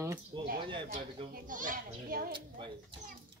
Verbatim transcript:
พวกพ่อใหญ่เปิดก็ไป